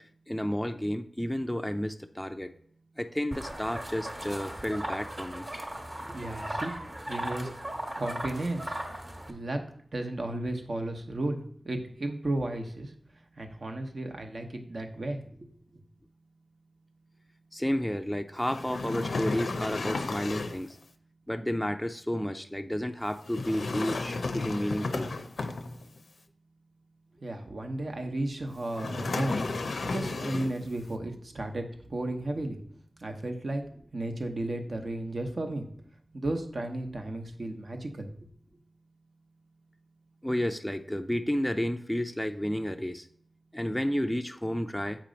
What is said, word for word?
in a mall game even though I missed the target. I think the staff just uh, felt bad for me. Yeah, see, it was confidence. Luck doesn't always follow rule. It improvises. And honestly, I like it that way. Same here, like half of our stories are about smiling things, but they matter so much, like doesn't have to be huge to be meaningful. Yeah, one day I reached uh, home just ten minutes before it started pouring heavily. I felt like nature delayed the rain just for me. Those tiny timings feel magical. Oh yes, like uh, beating the rain feels like winning a race. And when you reach home dry,